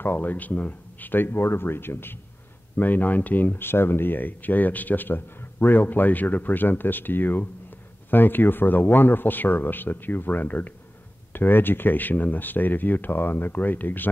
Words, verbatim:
colleagues in the State Board of Regents, May nineteen seventy-eight. Jay, it's just a real pleasure to present this to you. Thank you for the wonderful service that you've rendered to education in the state of Utah and the great example